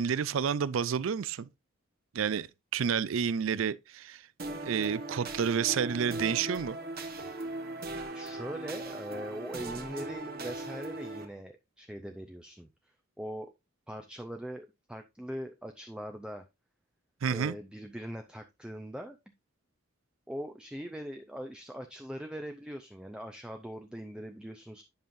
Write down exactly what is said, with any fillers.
Eğimleri falan da baz alıyor musun? Yani tünel eğimleri, e, kodları vesaireleri değişiyor mu? Şöyle e, o eğimleri vesaire de yine şeyde veriyorsun. O parçaları farklı açılarda Hı hı. e, birbirine taktığında o şeyi vere, a- işte açıları verebiliyorsun. Yani aşağı doğru da indirebiliyorsunuz.